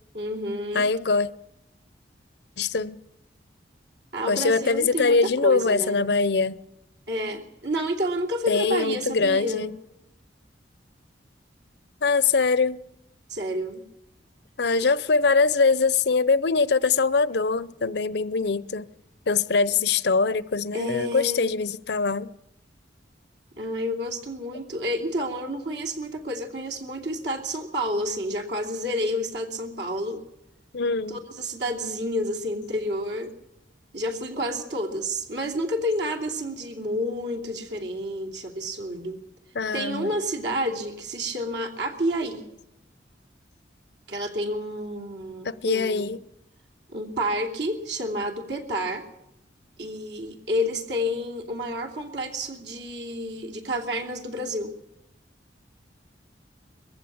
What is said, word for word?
Uhum. Ah, eu gosto. Ah, o Gosto, eu até Brasil tem visitaria muita de novo coisa, essa na né? Bahia. É. Não, então eu nunca fui pra Tem, é Bahia, muito sabia? grande. Ah, sério. Sério. Ah, já fui várias vezes assim, é bem bonito. Até Salvador também é bem bonito. Tem uns prédios históricos, né? Eu gostei É. de visitar lá. Ah, eu gosto muito. É, então, eu não conheço muita coisa. Eu conheço muito o estado de São Paulo, assim. Já quase zerei o estado de São Paulo. Hum. Todas as cidadezinhas, assim, do interior. Já fui quase todas. Mas nunca tem nada, assim, de muito diferente, absurdo. Tem Ah, uma cidade que se chama Apiaí, que ela tem um, a Piaí. um, um parque chamado Petar. E eles têm o maior complexo de, de cavernas do Brasil.